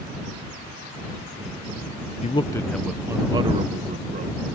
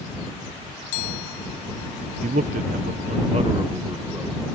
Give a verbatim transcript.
He looked at him with un utter bewildered gaze.